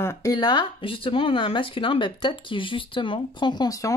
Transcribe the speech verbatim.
Et là, justement, on a un masculin, bah, peut-être qui justement prend conscience